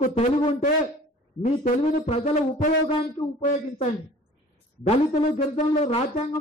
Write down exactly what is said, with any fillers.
తెలివి ఉంటే మీ తెలివిని ప్రజల ఉపయోగానికి ఉపయోగించండి. దళితులు గిరిజనులు రాజ్యాంగం